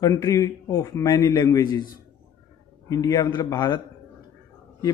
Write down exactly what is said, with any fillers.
country of many languages, India मतलब भारत, ये